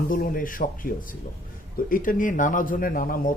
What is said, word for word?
আন্দোলনে সক্রিয় ছিল। তো এটা নিয়ে নানা জনে নানা মত